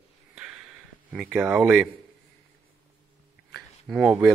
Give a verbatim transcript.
mikä oli. Nuo on vielä